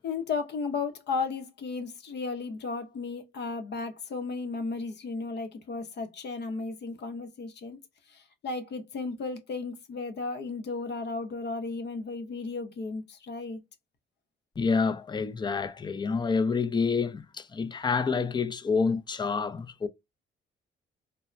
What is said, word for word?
And talking about all these games really brought me uh, back so many memories, you know, like it was such an amazing conversations, like with simple things, whether indoor or outdoor or even by video games, right? Yep, exactly. You know, every game it had like its own charm. So